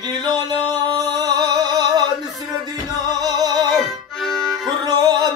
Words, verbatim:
Gilala Nisredina